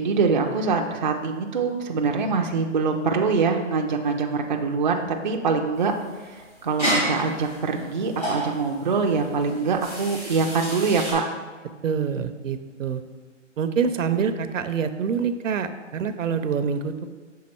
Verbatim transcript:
Jadi dari aku saat saat ini tuh sebenarnya masih belum perlu ya ngajak-ngajak mereka duluan, tapi paling enggak kalau mereka ajak pergi atau ajak ngobrol ya paling enggak aku iyakan dulu ya Kak. Betul, gitu. Mungkin sambil Kakak lihat dulu nih, Kak, karena kalau dua minggu tuh